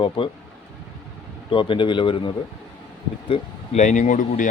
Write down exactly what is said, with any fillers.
top ടോപ്പിൻ്റെ വില വരുന്നത് വിത്ത് ലൈനിങ്ങോട് കൂടിയാണ്